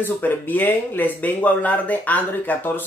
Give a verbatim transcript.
Súper bien, les vengo a hablar de Android catorce